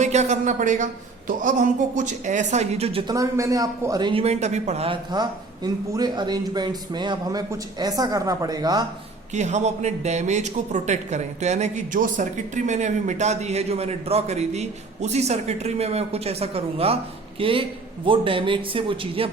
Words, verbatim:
क्या करना पड़ेगा, तो अब हमको कुछ ऐसा, ये जो जितना भी मैंने आपको अरेंजमेंट अभी पढ़ाया था, इन पूरे अरेंजमेंट्स में अब हमें कुछ ऐसा करना पड़ेगा कि हम अपने डैमेज को प्रोटेक्ट करें। तो यानी कि जो सर्किटरी मैंने अभी मिटा दी है, जो मैंने ड्रॉ करी थी, उसी सर्किटरी में मैं कुछ ऐसा करूंगा कि वो डैमेज से वो चीजें